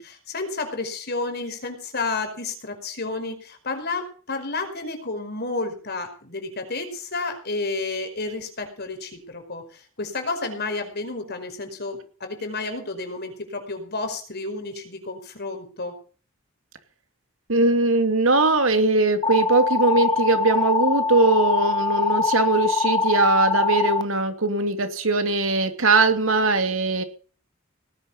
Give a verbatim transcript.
Senza pressioni, senza distrazioni, parla parlatene con molta delicatezza e e rispetto reciproco. Questa cosa è mai avvenuta? Nel senso, avete mai avuto dei momenti proprio vostri unici di confronto? Mhmm, no, e quei pochi momenti che abbiamo avuto non non siamo riusciti ad avere una comunicazione calma e